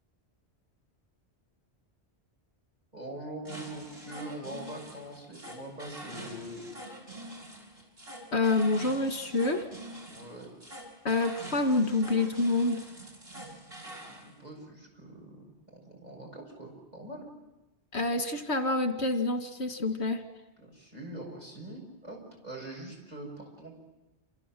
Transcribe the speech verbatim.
Oh, monsieur, on va en vacances, laissez-moi passer. Euh, bonjour monsieur. Ouais, Euh, pourquoi vous doublez tout le monde? bah, c'est juste que on va en vacances, quoi. Normal. Euh, est-ce que je peux avoir votre pièce d'identité, s'il vous plaît? Bien sûr, voici. Hop. Ah, j'ai juste, euh, par contre,